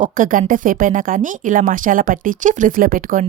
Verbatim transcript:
ఒక్క గంట సేపైనా కానీ ఇలా మసాలా పట్టించి ఫ్రిడ్జ్లో పెట్టుకోండి.